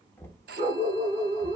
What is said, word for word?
(no speech)